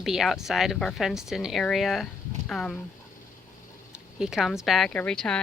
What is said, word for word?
be outside of our fenced-in area. Um, he comes back every time.